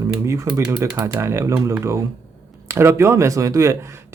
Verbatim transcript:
မျိုးမီးဖွင့်ပေးလို့တဲ့ခါကြရင်လည်းအလုံးမလုပ်တော့ဘူးအဲ့တော့ပြောရမယ်ဆိုရင်သူ့ရဲ့